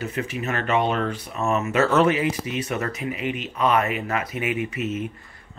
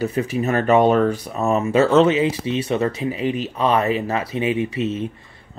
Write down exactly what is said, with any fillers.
to fifteen hundred dollars. Um, they're early H D, so they're ten eighty i and not ten eighty p.